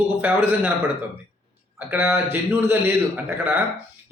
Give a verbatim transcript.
ఒక ఫేవరిజం కనపడుతుంది, అక్కడ జెన్యూన్గా లేదు. అంటే అక్కడ